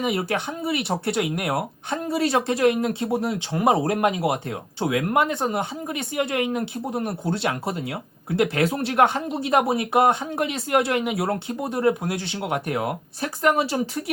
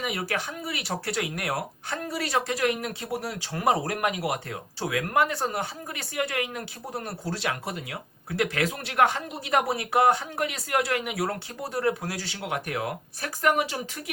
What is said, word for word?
이렇게 한글이 적혀져 있네요. 한글이 적혀져 있는 키보드는 정말 오랜만인 것 같아요. 저 웬만해서는 한글이 쓰여져 있는 키보드는 고르지 않거든요. 근데 배송지가 한국이다 보니까 한글이 쓰여져 있는 이런 키보드를 보내주신 것 같아요. 색상은 좀 특이해요.